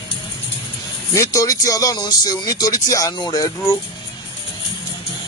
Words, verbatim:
nítorí tí Ọlọ́run ń ṣeun, nítorí tí àánú rẹ̀ dúró.